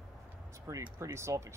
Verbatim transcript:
It's pretty pretty self-explanatory.